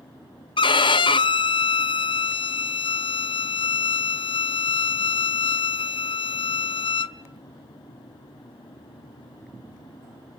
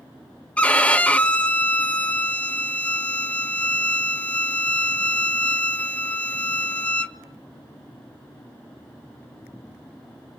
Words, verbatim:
(no speech)